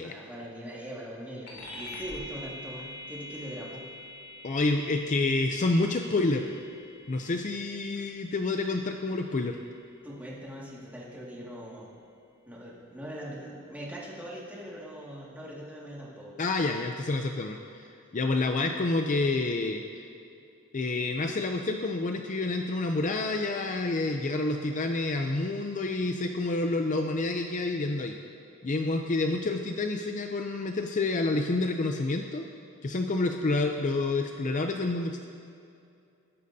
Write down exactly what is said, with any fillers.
Oye, es que son muchos spoilers. No sé si te podré contar como los spoilers. Tú cuéntanos, si total creo que yo no... No, no era la, me cacho toda la historia, pero no, no pretendo verme tampoco. Ah, ya, ya, entonces no aceptaron. Ya, pues la weá es como que... Eh, nace la cuestión como buenos que viven dentro de una muralla, eh, llegaron los titanes al mundo y es como lo, lo, la humanidad que queda viviendo ahí. Y hay un weón que de mucho los titanes y sueña con meterse a la Legión de Reconocimiento, que son como los, explorar, los exploradores del mundo exterior.